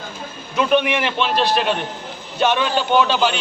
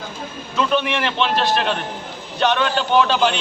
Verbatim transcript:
দুটো নিয়ে নে পঞ্চাশ টাকা দে, যে আরো একটা পাওয়াটা বাড়ি।